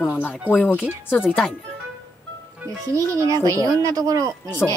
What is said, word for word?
このな、こういう動きすると痛いんだよ。日に日になんかいろんなところにね。